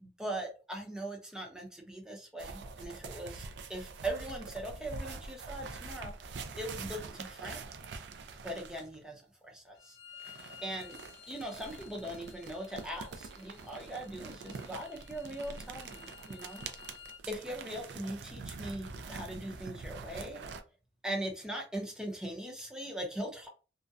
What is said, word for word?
but I know it's not meant to be this way. And if it was, if everyone said, okay, we're going to choose God tomorrow, it would look different. But again, He doesn't force us. And, you know, some people don't even know to ask. You, all you got to do is just, God, if you're real, tell me, you know. If you're real, can you teach me how to do things your way? And it's not instantaneously. Like, He'll talk.